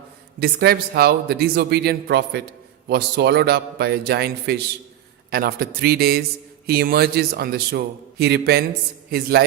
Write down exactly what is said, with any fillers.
describes how the disobedient prophet was swallowed up by a giant fish, and after three days he emerges on the shore. He repents, his life